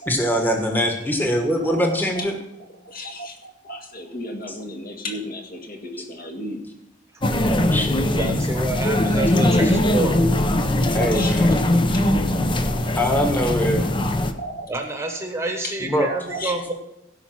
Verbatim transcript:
You said I got the national. You said what, what about the championship? I said we got to win the next year's national championship in our league. Hey, I know it. I, I see. I see. Bro.